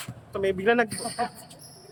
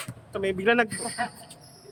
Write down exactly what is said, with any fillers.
So may bigla nag